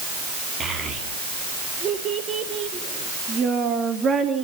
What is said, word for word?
You're running.